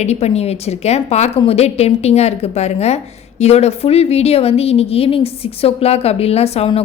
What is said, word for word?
Ready பண்ணி வச்சுருக்கேன். பார்க்கும் போதே டெம்டிங்காக இருக்குது பாருங்கள். இதோட ஃபுல் வீடியோ வந்து இன்றைக்கி ஈவினிங் சிக்ஸ் ஓ கிளாக் அப்படின்லாம் செவன் ஓ